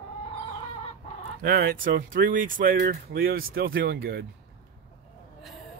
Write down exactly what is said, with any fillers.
All right, so three weeks later, Leo's still doing good.